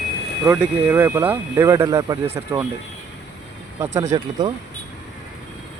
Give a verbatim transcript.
రోడ్డుకి ఇరువైపులా డివైడర్లు ఏర్పాటు చేశారు చూడండి, పచ్చని చెట్లతో.